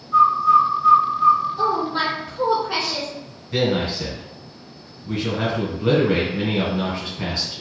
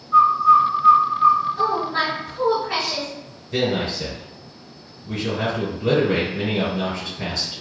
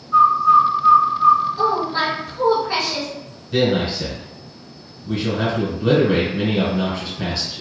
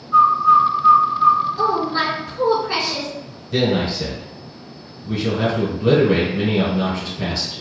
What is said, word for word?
Oh, my poor precious. Then, I said, we shall have to obliterate many obnoxious passages.